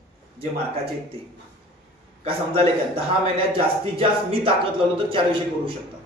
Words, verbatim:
जे मार्काचे आहेत ते. का समजा लेखा दहा महिन्यात जास्तीत जास्त मी ताकद लावलो तर चार विषय करू शकतात.